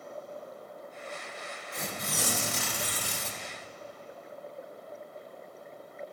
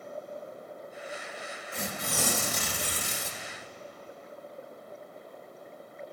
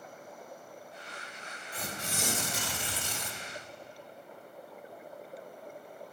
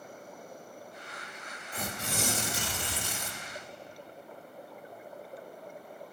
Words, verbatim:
(no speech)